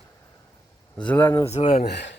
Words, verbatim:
Зелене в зелене.